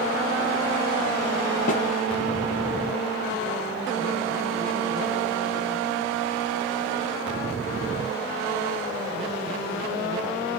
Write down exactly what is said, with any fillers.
(no speech)